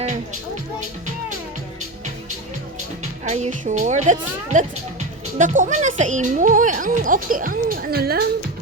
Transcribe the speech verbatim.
Are you sure? That's, that's, dako man na sa imo. Ang okay, ang ano lang.